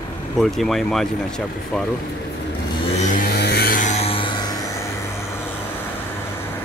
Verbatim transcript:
Ultima imagine așa cu farul.